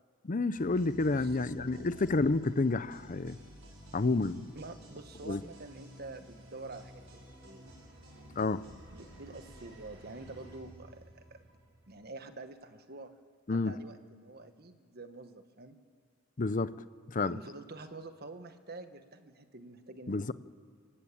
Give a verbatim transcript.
ماشي قُل لي كده يعني يعني يعني إيه الفكرة اللي ممكن تنجح آآ عمومًا؟ ما بُص، هو عامةً أنت بتدوّر على حاجات في الاتنين، آه. ب بالأساسيات، يعني أنت برضه آآ يعني أي حد عايز يفتح مشروع عدّى عليه إمم. وقت إن هو أكيد زي موظف فاهم؟ بالضبط، فعلًا. لإن فضلت طول حياته موظف، فهو محتاج يرتاح من الحتّة دي، محتاج إن بالضبط.